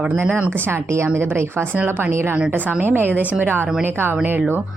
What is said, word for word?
അവിടെ നിന്ന് തന്നെ നമുക്ക് സ്റ്റാർട്ട് ചെയ്യാം. ഇത് ബ്രേക്ക്ഫാസ്റ്റിനുള്ള പണിയിലാണ് കേട്ടോ. സമയം ഏകദേശം ഒരു ആറ് മണിയൊക്കെ ആവണേ ഉള്ളൂ.